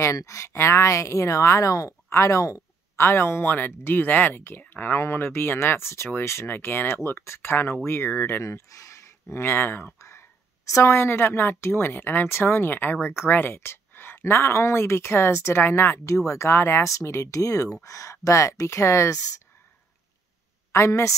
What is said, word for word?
And, and I, you know, I don't, I don't, I don't want to do that again. I don't want to be in that situation again. It looked kind of weird, and, you know. So I ended up not doing it, and I'm telling you, I regret it. Not only because did I not do what God asked me to do, but because I missed